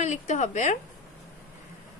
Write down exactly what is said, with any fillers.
লিখতে হবে